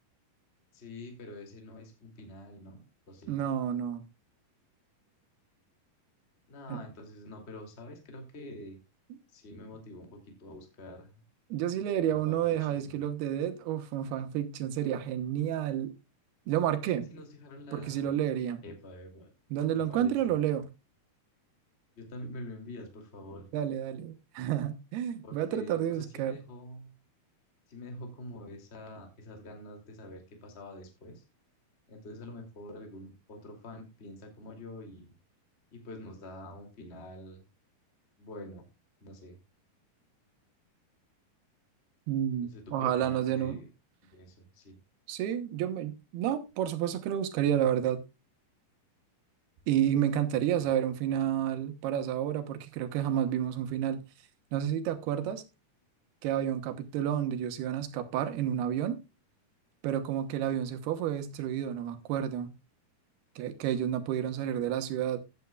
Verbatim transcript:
Sí, pero ese no es un final, ¿no? ¿O sí? No, no. No, entonces no, pero sabes, creo que sí me motivó un poquito a buscar Yo sí leería un uno de High fanfiction. School of the Dead. Uf, un fanfiction sería genial. Lo Si marqué, nos dejaron porque sí lo la... leería. Epa, epa, Donde lo epa, encuentre lo listo. leo. Yo también me lo envías, por favor, Dale, dale. Voy a tratar porque, de o sea, sí me buscar. dejó, sí me dejó como esa, esas ganas de saber qué pasaba después. Entonces a lo mejor algún otro fan piensa como yo y, y pues nos da un final bueno, no sé, no Mm, sé tú qué Ojalá nos opinas den un... de, de eso, sí. Sí, yo me... No, por supuesto que lo buscaría, la verdad. Y me encantaría saber un final para esa obra, porque creo que jamás vimos un final. No sé si te acuerdas que había un capítulo donde ellos iban a escapar en un avión, pero como que el avión se fue, fue destruido, no me acuerdo. Que, que ellos no pudieron salir de la ciudad.